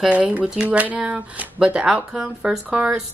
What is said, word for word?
okay, with you right now. But the outcome, first card,